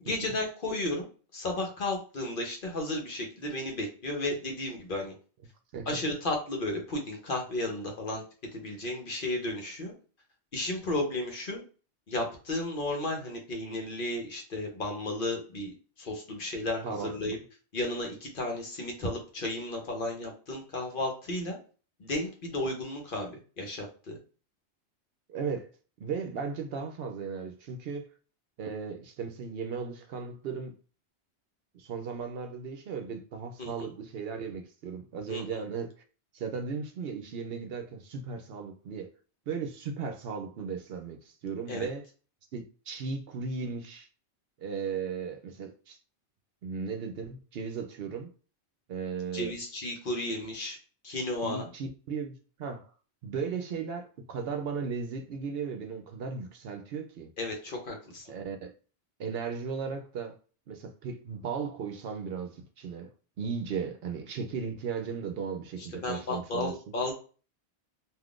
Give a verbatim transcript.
Geceden koyuyorum. Sabah kalktığımda işte hazır bir şekilde beni bekliyor ve dediğim gibi hani aşırı tatlı böyle puding, kahve yanında falan tüketebileceğin bir şeye dönüşüyor. İşin problemi şu, yaptığım normal hani peynirli işte banmalı bir soslu bir şeyler Tamam. hazırlayıp yanına iki tane simit alıp çayımla falan yaptığım kahvaltıyla denk bir doygunluk abi yaşattı. Evet ve bence daha fazla enerji. Çünkü e, işte mesela yeme alışkanlıklarım son zamanlarda değişiyor ve daha Hı hı, sağlıklı şeyler yemek istiyorum. Az hı önce hı, hani zaten demiştim ya iş yerine giderken süper sağlıklı diye. Böyle süper sağlıklı beslenmek istiyorum ve evet. işte çiğ kuru yemiş e, mesela işte ne dedim? Ceviz atıyorum. E, Ceviz, çiğ kuru yemiş, çiğ, kinoa. çiğ kuru yemiş. Ha, böyle şeyler o kadar bana lezzetli geliyor ve beni o kadar yükseltiyor ki. Evet, çok haklısın. Ee, enerji olarak da mesela pek bal koysam birazcık içine iyice hani şeker ihtiyacını da doğal bir İşte şekilde ben ba- karşılamış bal, olursun. bal